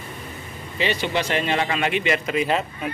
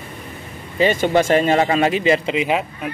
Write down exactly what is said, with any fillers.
Oke, coba saya nyalakan lagi biar terlihat.